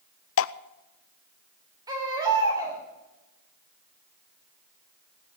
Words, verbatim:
(no speech)